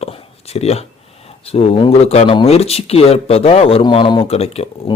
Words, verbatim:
சரியா? ஸோ உங்களுக்கான முயற்சிக்கு ஏற்பதான் வருமானமும் கிடைக்கும்.